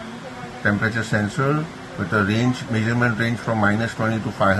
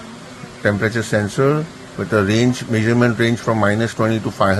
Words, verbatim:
temperature sensor with a range measurement range from minus twenty to five hundred.